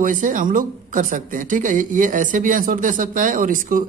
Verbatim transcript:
वैसे हम लोग कर सकते हैं। ठीक है, ये ऐसे भी आंसर दे सकता है और इसको